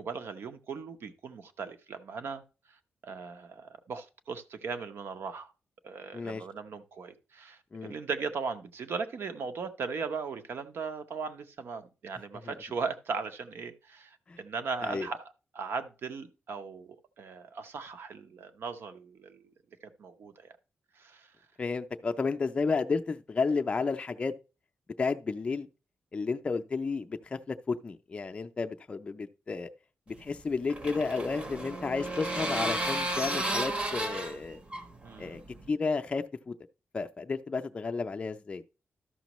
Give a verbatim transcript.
مبالغة اليوم كلّه بيكون مختلف لمّا أنا آآ باخد قسط كامل من الراحة، آآ لمّا ماشي. بانام نوم كويس. إمم. الإنتاجية طبعًا بتزيد، ولكن موضوع الترقية بقى والكلام ده طبعًا لسه ما يعني ما فاتش وقت علشان إيه، إن أنا أيوه. ألحق أعدِّل أو آآ أصحّح ال النظرة ال ال اللي كانت موجودة يعني. فهمتك آه، طب أنت إزاي بقى قدرت تتغلب على الحاجات بتاعة بالليل، اللي أنت قُلت لي بتخاف لا تفوتني، يعني أنت بتح ب بت بتحس بالليل كده أوقات إن أنت عايز تسهر علشان تعمل حاجات آآ إمم. كتيرة خايف تفوتك، ف فقدرت بقى تتغلب عليها إزاي؟